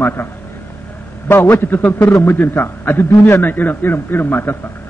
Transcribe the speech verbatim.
mata ba wacce ta san sirrin mijinta a duk duniyar nan irin irin irin matarsa